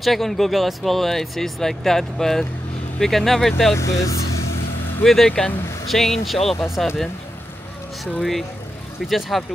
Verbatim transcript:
Check on Google as well, uh, it says like that, but we can never tell because weather can change all of a sudden. So we we just have to